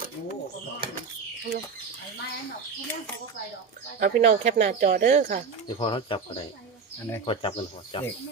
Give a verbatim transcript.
เอาพี่น้องแคปหน้าจอเด้อค่ะเดี๋ยวพอเราจับก็ได้อันไหนพอจับกันพอจับ